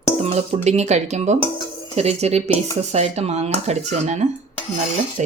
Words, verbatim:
നമ്മൾ പുഡിങ് കഴിക്കുമ്പോൾ ചെറിയ ചെറിയ പീസസ് ആയിട്ട് മാങ്ങ കടിച്ച് തന്നെയാണ് നല്ല